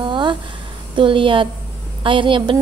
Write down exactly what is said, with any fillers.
Tuh lihat airnya benar.